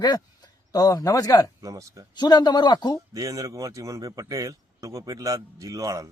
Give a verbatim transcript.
Okay તો નમસ્કાર. નમસ્કાર. શું નામ તમારું આખું? દેવેન્દ્ર કુમાર ચીમનભાઈ પટેલ, લોકો પેટલાદ, જિલ્લો આણંદ.